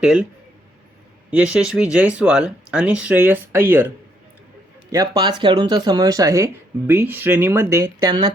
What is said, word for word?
पटेल, यशस्वी जयस्वाल आणि श्रेयस अय्यर या पाच खेळाडूंचा समावेश आहे बी श्रेणीमध्ये. त्यांना